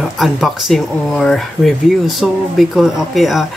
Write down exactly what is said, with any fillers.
unboxing or review. So because okay uh